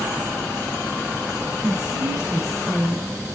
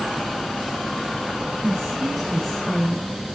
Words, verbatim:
As soon as they